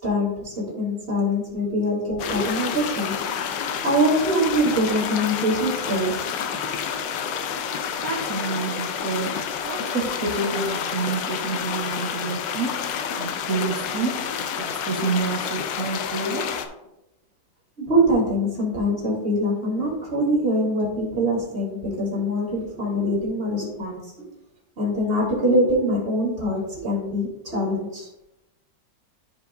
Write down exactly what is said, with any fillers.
Trying to sit in silence, maybe I'll get something different. I also want to build a communication skills. And uh, just to be able to communicate in to listen, to be both, I think. Sometimes I feel like I'm not truly hearing what people are saying because I'm already formulating my response, and then articulating my own thoughts can be challenge.